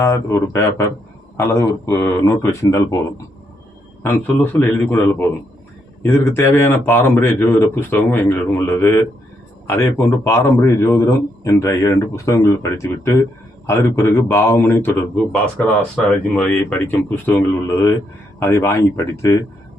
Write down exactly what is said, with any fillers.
ஒரு பேப்பர் அல்லது ஒரு நோட்டு வச்சிருந்தால் போதும். நான் சொல்ல சொல்ல எழுதி கொண்டால் போதும். இதற்கு தேவையான பாரம்பரிய ஜோதிட புஸ்தகமும் எங்களிடம் உள்ளது. அதே போன்று பாரம்பரிய ஜோதிடம் என்ற இரண்டு புஸ்தகங்கள் படித்துவிட்டு அதற்கு பிறகு பாவமுனை தொடர்பு பாஸ்கர ஆஸ்ட்ராலஜி முறையை படிக்கும் புஸ்தகங்கள் உள்ளது. அதை வாங்கி படித்து